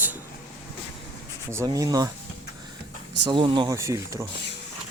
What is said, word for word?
Заміна салонного фільтру.